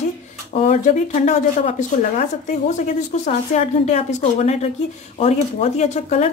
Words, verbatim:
और जब ये ठंडा हो जाए तब आप इसको लगा सकते हैं। हो सके तो इसको सात से आठ घंटे आप इसको ओवरनाइट रखिए और ये बहुत ही अच्छा कलर